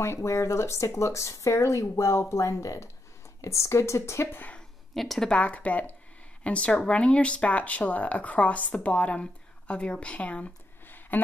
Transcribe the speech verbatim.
point where the lipstick looks fairly well blended. It's good to tip it to the back a bit and start running your spatula across the bottom of your pan.